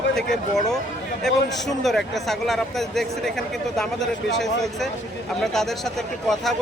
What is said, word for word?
থেকে বড় এবং সুন্দর একটা ছাগল। আর আপনারা দেখছেন এখানে কিন্তু দামাদারের বিষয় চলছে, আমরা তাদের সাথে একটু কথা